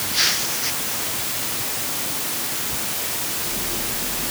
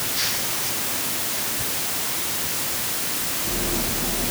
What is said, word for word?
(no speech)